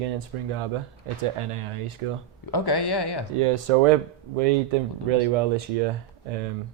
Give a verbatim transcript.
in Spring Arbor. It's at N A I E school. Okay, yeah, yeah. Yeah, so we we did really well this year. Um,